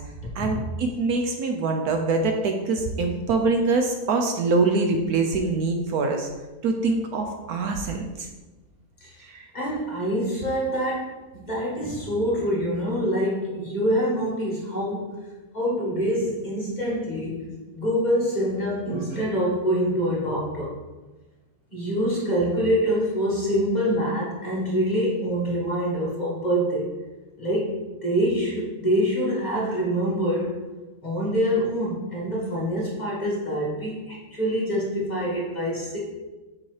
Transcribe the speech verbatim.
And it makes me wonder whether tech is empowering us or slowly replacing need for us to think of ourselves. And I swear that that is so true, you know, like you have noticed how how today's instantly Google symptom instead of going to a doctor. Use calculator for simple math and rely on reminder for birthday. Like they should they should have remembered on their own. And the funniest part is that we actually justify it by